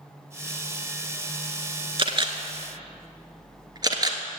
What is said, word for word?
(no speech)